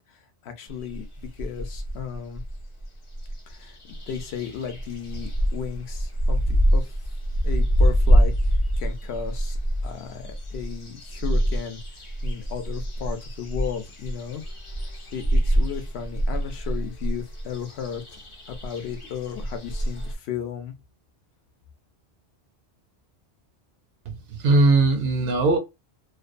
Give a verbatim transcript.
actually, because um, they say like the wings of the of a butterfly can cause uh, a hurricane in other parts of the world. You know, it, it's really funny. I'm not sure if you've ever heard about it or have you seen the film. Mm, no,